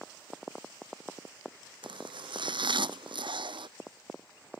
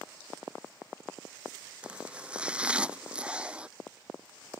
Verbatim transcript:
(no speech)